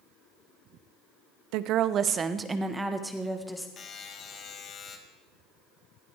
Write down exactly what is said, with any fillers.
The girl listened in an attitude of dis-